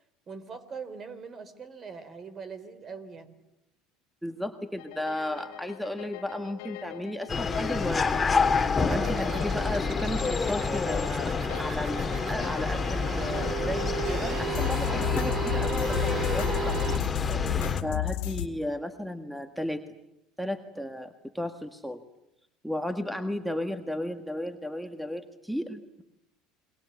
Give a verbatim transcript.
ونفكر ونعمل منه اشكال هيبقى لذيذ قوي يعني. بالضبط كده، ده عايزة أقول لِك بقى ممكن تعملي أسهل حاجة الورد، لمّا أنتِ هتجيبي بقى شوفان صلصال كده على ال على قد ال كوباية اللبن، أحسن بقى ما تعملي حاجة كبيرة أوي علشان الورد بتاعها. فهاتي مثلًا تلاتة، تلات بتوع صلصال، واقعدي بقى اعملي دواير، دواير، دواير، دواير، دواير كتير.